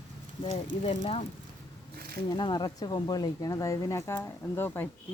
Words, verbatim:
ഇതെല്ലാം ഇങ്ങനെ നിറച്ച് കൊമ്പുകളിരിക്കുകയാണ്. അതായത് ഇതിനൊക്കെ എന്തോ പറ്റി